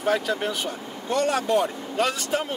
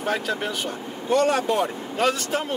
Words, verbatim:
vai te abençoar. Colabore. Nós estamos